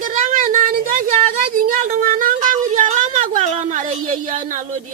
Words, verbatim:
Kerang enak nih, saya agak tinggal dengan angkang di alam aku alam ada iya iya nalo dia.